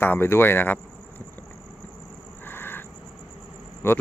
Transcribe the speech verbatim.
ตามไปด้วยนะครับ